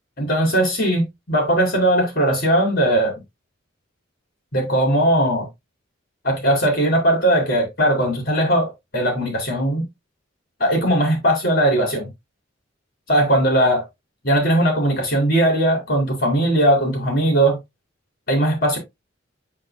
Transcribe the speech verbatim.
Entonces sí, va por ese lado de la exploración de, de cómo, aquí, o sea, aquí hay una parte de que, claro, cuando tú estás lejos, de la comunicación, hay como más espacio a la derivación. ¿Sabes? Cuando la, ya no tienes una comunicación diaria con tu familia o con tus amigos, hay más espacio